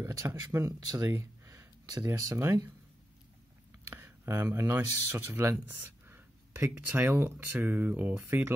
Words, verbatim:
attachment to the to the S M A. Um, a nice sort of length pigtail to or feed